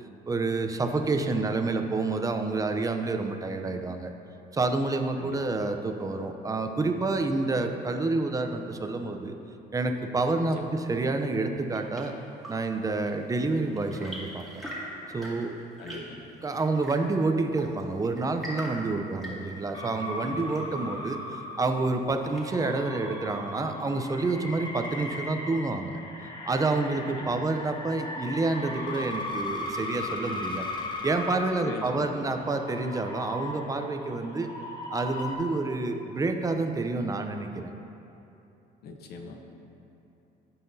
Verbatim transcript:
ஒரு சஃபகேஷன் நிலைமையில போகும்போது அவங்கள அறியாமலே ரொம்ப டயர்ட் ஆயிடுவாங்க. ஸோ அது மூலியமா கூட தூக்கம் வரும். அ குறிப்பா இந்த கல்லூரி உதாரணத்த சொல்லும்போது, எனக்கு பவர் நாப்க்கு சரியான எடுத்துக்காட்டா, நான் இந்த டெலிவரி பாய்ஸ வந்து பார்ப்பேன். ஸோ க அவங்க வண்டி ஓட்டிக்கிட்டே இருப்பாங்க. ஒரு நாள் ஃபுல்லா வண்டி ஓட்டுவாங்க இல்லைங்களா? ஸோ அவங்க வண்டி ஓட்டும்போது, அவங்க ஒரு பத்து நிமிஷம் இடைவேளை எடுக்குறாங்கன்னா, அவங்க சொல்லி வச்ச மாரி பத்து நிமிஷம் தான் தூங்குவாங்க. அது அவங்களுக்கு பவர் நாப்பா இல்லையான்றது கூட எனக்கு சரியா சொல்ல முடியல. என் பார்வையில அது பவர் நாப்பா தெரிஞ்சாலும், அவங்க பார்வைக்கு வந்து அது வந்து ஒரு பிரேக்கா தான் தெரியும்னு நான் நெனைக்கிறேன். நிச்சயமா.